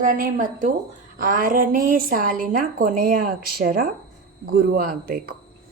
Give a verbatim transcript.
ಮೂರನೇ ಮತ್ತು ಆರನೇ ಸಾಲಿನ ಕೊನೆಯ ಅಕ್ಷರ ಗುರು ಆಗಬೇಕು.